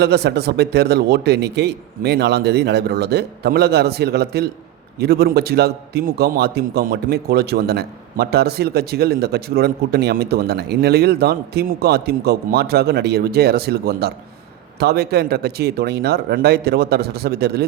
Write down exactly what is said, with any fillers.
தமிழக சட்டசபை தேர்தல் ஓட்டு எண்ணிக்கை மே நாலாம் தேதி நடைபெறவுள்ளது. தமிழக அரசியல் களத்தில் இருபெரும் கட்சிகளாக திமுகவும் அதிமுகவும் மட்டுமே கோலோச்சி வந்தன. மற்ற அரசியல் கட்சிகள் இந்த கட்சிகளுடன் கூட்டணி அமைத்து வந்தன. இந்நிலையில் தான் திமுக அதிமுகவுக்கு மாற்றாக நடிகர் விஜய் அரசியலுக்கு வந்தார். தாவேக என்ற கட்சியை தொடங்கினார். ரெண்டாயிரத்தி இருபத்தாறு சட்டசபை தேர்தலில்